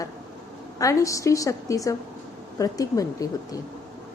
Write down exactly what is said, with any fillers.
आणि स्त्री शक्तीचं प्रतीक बनली होती.